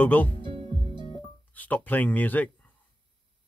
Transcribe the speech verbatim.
Google, stop playing music.